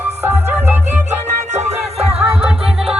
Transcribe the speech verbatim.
(no speech)